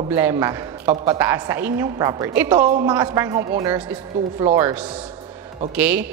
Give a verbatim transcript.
problema pagpataas sa inyong property. Ito, mga aspiring homeowners, is two floors. Okay?